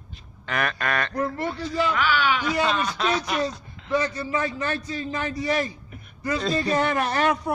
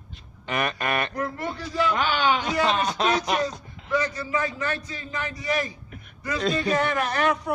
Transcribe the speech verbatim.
Uh, uh. When Mukazah, ah. he had his stitches back in like nineteen ninety-eight. This nigga had an afro.